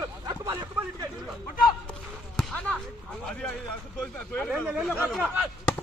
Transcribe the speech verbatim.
Kembali, kembali. Anak. Ada, ada, ada.